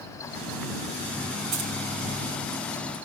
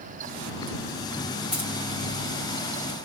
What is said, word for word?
(no speech)